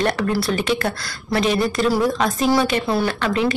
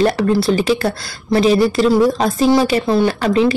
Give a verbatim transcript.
அப்படின்னு சொல்லிட்டு கேட்க, மரியாதை திரும்ப, அசிங்கமா கேட்பேன் உன்னை அப்படின்னு